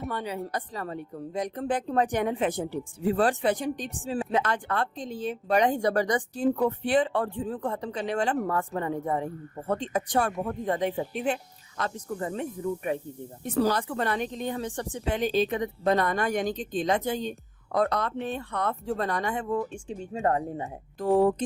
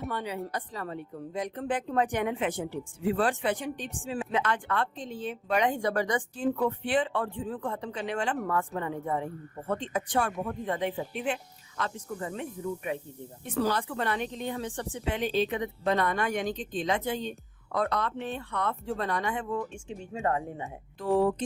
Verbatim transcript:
रहीम अस्सलाम वालेकुम। Welcome back to my channel fashion tips. Viewers, fashion tips में मैं आज आपके लिए बड़ा ही जबरदस्त स्किन को फेयर और झुर्रियों को खत्म करने वाला मास्क बनाने जा रही हूँ। बहुत ही अच्छा और बहुत ही ज्यादा इफेक्टिव है। आप इसको घर में जरूर ट्राई कीजिएगा। इस मास्क को बनाने के लिए हमें सबसे पहले एक अदद बनाना यानी कि केला चाहिए और आपने हाफ जो बनाना है वो इसके बीच में डाल लेना है। तो